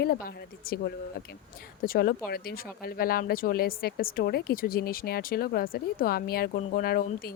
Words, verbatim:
মিলে পাহারা দিচ্ছি গোলু বাবাকে। তো চলো পরের দিন সকালবেলা আমরা চলে এসেছি একটা স্টোরে, কিছু জিনিস নেওয়ার ছিল গ্রসারি। তো আমি আর গুনগুন আর ওম তিন